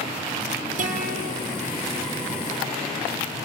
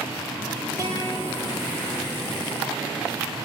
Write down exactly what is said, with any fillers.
(no speech)